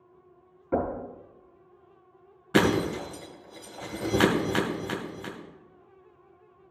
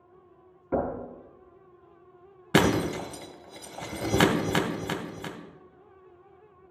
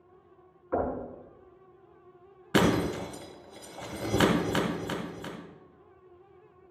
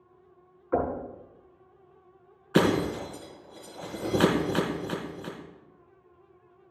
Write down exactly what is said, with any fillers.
(no speech)